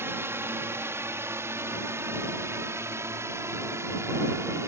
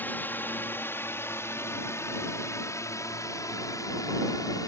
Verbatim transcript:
(no speech)